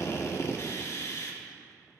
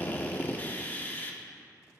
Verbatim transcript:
(no speech)